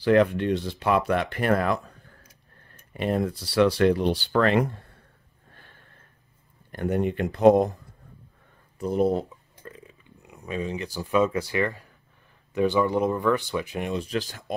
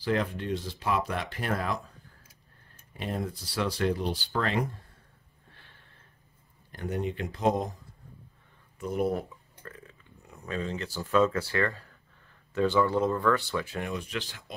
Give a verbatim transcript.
So all you have to do is just pop that pin out and its associated little spring, and then you can pull the little, maybe we can get some focus here, there's our little reverse switch, and it was just